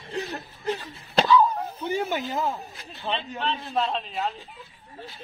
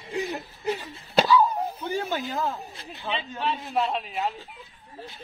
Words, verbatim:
पूरी मैया एक बार भी मारा नहीं यार।